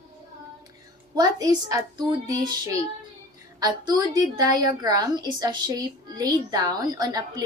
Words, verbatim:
What is a two D shape? A two D diagram is a shape laid down on a plane